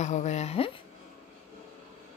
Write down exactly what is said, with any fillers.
हो गया है।